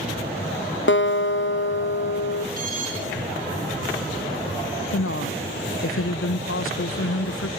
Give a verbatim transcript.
Ano, if it had been possible for him to